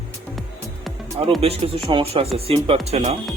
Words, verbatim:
আরও বেশ কিছু সমস্যা আছে, সিম পাচ্ছে না।